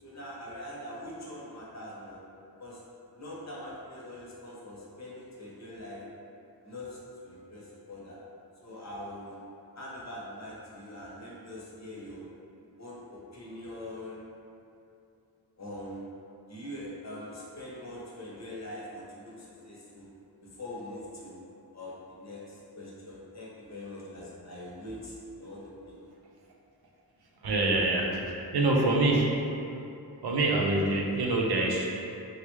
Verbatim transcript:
Suna a ran da wuchon matano was not that one always come from spending to a new life, not to the responder. So I will hand over the mic to you and let me just hear your own opinion on do you um, spend more to enjoy life or to look successful before we move to um, the next question. Thank you very much as I wait on the Yeah, yeah, yeah. You know, for me, for me, I will, you know, there is